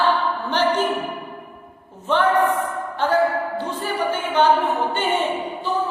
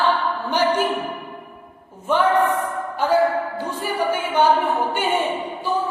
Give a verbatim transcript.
matching words अगर दूसरे पते के बाद में होते हैं तो